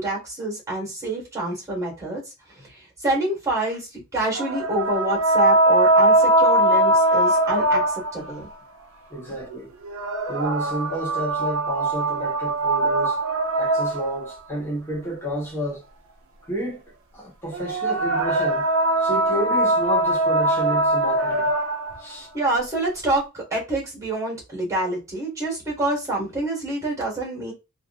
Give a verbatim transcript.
access and safe transfer methods. Sending files casually over WhatsApp or unsecured links is unacceptable. Exactly. Even simple steps like password protected folders, access logs, and encrypted transfers create a professional impression. Security is not just protection, it's marketing. Yeah, so let's talk ethics beyond legality. Just because something is legal doesn't mean